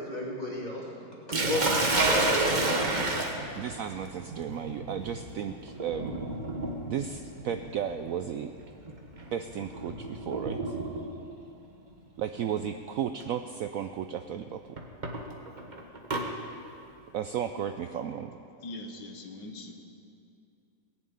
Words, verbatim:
Everybody else. This has nothing to do with Man U. I just think um, this Pep guy was a first team coach before, right? Like he was a coach, not second coach after Liverpool. And someone correct me if I'm wrong. Yes, yes, he went to.